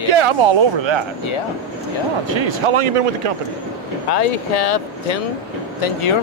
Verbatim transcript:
Yeah, I'm all over that. Yeah, yeah. Jeez, how long have you been with the company? I have ten, ten years.